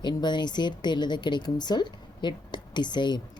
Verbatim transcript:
என்பதனை சேர்த்து எழுத கிடைக்கும் சொல் எட்டு திசை.